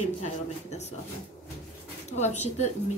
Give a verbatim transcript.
بتاعي وريك ده السؤال. هو بشتاء